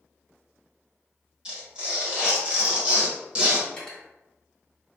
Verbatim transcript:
(no speech)